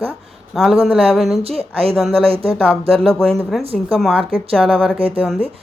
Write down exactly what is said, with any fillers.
నాలుగు వందల యాభై నుంచి ఐదు వందలు అయితే టాప్ ధరలో పోయింది ఫ్రెండ్స్. ఇంకా మార్కెట్ చాలా వరకు అయితే ఉంది.